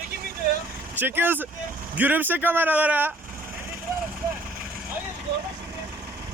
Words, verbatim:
Çekiyoruz. Gülümse kameralara. Hayır, görme şimdi.